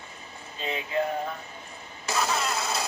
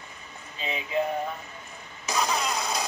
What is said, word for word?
nigga.